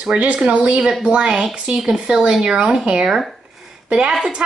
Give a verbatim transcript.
So we're just going to leave it blank so you can fill in your own hair. But at the top